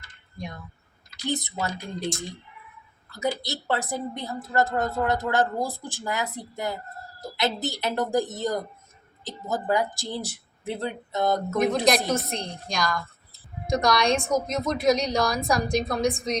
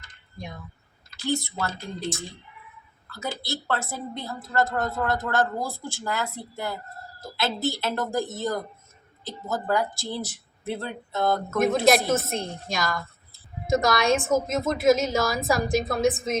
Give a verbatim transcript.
या at least one thing daily. अगर एक परसेंट भी हम थोड़ा थोड़ा थोड़ा थोड़ा रोज़ कुछ नया सीखते हैं तो at the end of the year एक बहुत बड़ा change we would uh, we going would to get see. to see. Yeah. So guys, hope you would really learn something from this video.